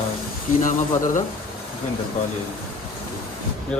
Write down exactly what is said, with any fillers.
ਕੀ ਨਾਮ ਆ ਫਾਦਰ ਦਾ? ਭੁਪਿੰਦਰ ਪਾਲ ਜੀ।